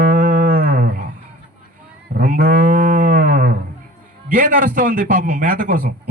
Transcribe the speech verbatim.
రంబో గేదె అరుస్తూ ఉంది పాపం మేత కోసం.